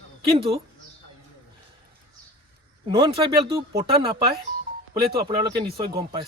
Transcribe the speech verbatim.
কিন্তু নন ট্ৰাইবেলটো পটা নাপায় বোলেতো আপোনালোকে নিশ্চয় গম পাইছে।